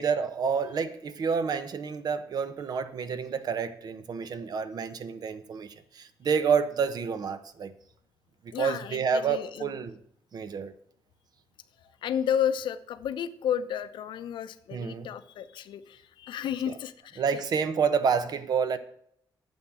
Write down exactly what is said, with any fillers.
Either or, like if you are mentioning the, you want to not measuring the correct information or mentioning the information, they got the zero marks, like because Yeah, they have a exactly. full measure. And those uh, kabaddi code uh, drawing was very Hmm. tough actually. Yeah, It's like same for the basketball and